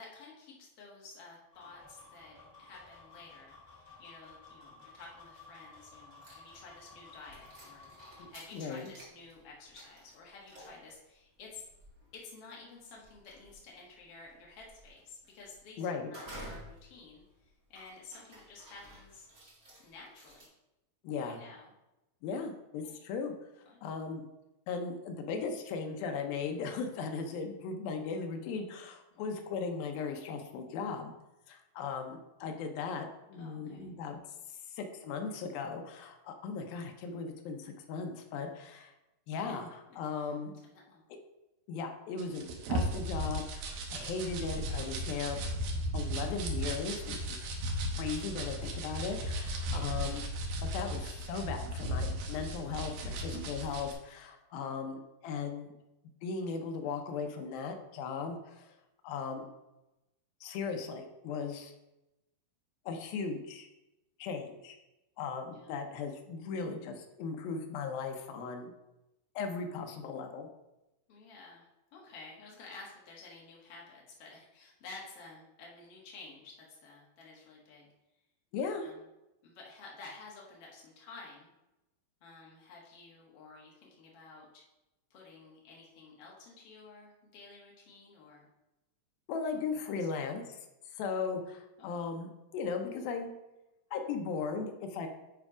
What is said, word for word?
That kind of keeps those uh, thoughts that happen later. You know, you know, you're talking with friends, you know, have you tried this new diet? Or have you tried Right. this new exercise? Or have you tried this? It's it's not even something that needs to enter your, your headspace because these are Right. not your routine and it's something that just happens naturally right Yeah. now. Yeah, it's true. Um, and the biggest change that I made that has improved my daily routine was quitting my very stressful job. Um, I did that Oh, mm, okay. about six months ago. Uh, oh my God, I can't believe it's been six months. But yeah, um, It's been that long. it, yeah, it was a stressful job. I hated it. I was there eleven years, which is crazy when I think about it. Um, but that was so bad for my mental health, my physical health. Um, and being able to walk away from that job, um, seriously, was a huge change um, Yeah. that has really just improved my life on every possible level. Yeah. Okay. I was going to ask if there's any new habits, but that's um, a new change. That's uh, that is really big. Yeah. Um, but ha- that has opened up some time. Um, have you, or are you thinking about putting anything else into your daily routine, or Well, I do how's that going? freelance, so Okay. um, you know, because I I'd be bored if I